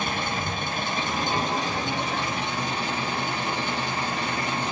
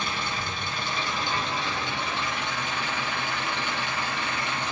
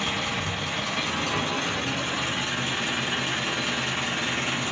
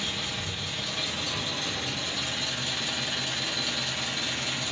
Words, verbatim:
(no speech)